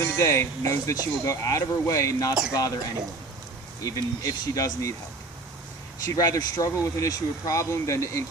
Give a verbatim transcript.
of the day knows that she will go out of her way not to bother anyone, even if she does need help. She'd rather struggle with an issue or problem than to